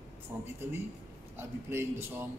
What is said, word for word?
from Italy. I'll be playing the song